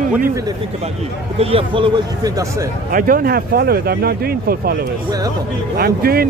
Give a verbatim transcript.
What do you think they think about you? Because you have followers, you think that's it? I don't have followers. I'm not doing for followers. Wherever. I'm doing